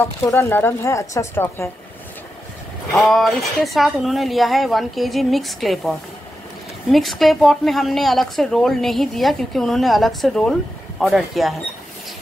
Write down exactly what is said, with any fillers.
Stock थोड़ा नरम है, अच्छा स्टॉक है। और इसके साथ उन्होंने लिया है one KG mix clay pot. Mix clay pot में हमने अलग से रोल नहीं दिया क्योंकि उन्होंने अलग से रोल ऑर्डर किया है।